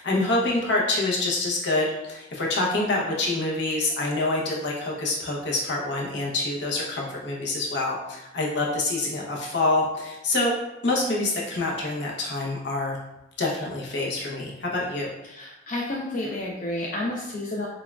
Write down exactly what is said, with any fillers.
I'm hoping part two is just as good. If we're talking about witchy movies, I know I did like Hocus Pocus part one and two. Those are comfort movies as well. I love the season of fall. So most movies that come out during that time are definitely faves for me. How about you? I completely agree. I'm a seasonal